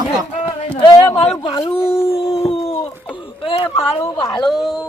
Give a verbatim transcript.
એ મારું ભાલું એ મારું ભાલું